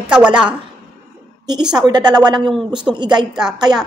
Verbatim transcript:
ka, wala. Iisa or dadalawa lang yung gustong i-guide ka. Kaya